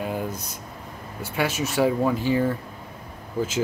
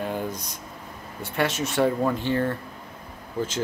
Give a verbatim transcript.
As this passenger side one here, which